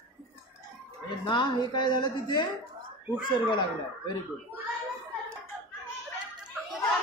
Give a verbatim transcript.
ना हे काय झालं तिथे उपसर्ग लागला. Very good.